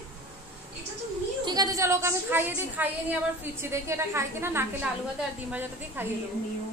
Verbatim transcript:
ঠিক আছে চলো ওকে আমি খাইয়ে দিই, খাইয়ে নিয়ে আবার ফিরছি, দেখি এটা খাই কিনা, না খেলে আলু ভাতে আর ডিম ভাজাটা দিয়ে খাইয়ে দেবো।